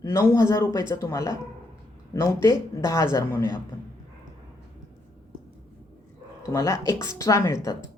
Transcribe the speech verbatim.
नऊ हजार रुपयाचा तुम्हाला नऊ ते दहा हजार म्हणूया आपण तुम्हाला एक्स्ट्रा मिळतात.